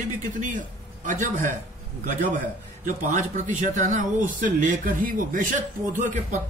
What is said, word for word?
भी कितनी अजब है, गजब है। जो पांच प्रतिशत है ना, वो उससे लेकर ही वो बेशक पौधों के पत्ते